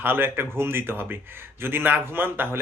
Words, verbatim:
ভালো একটা ঘুম দিতে হবে। যদি না ঘুমান তাহলে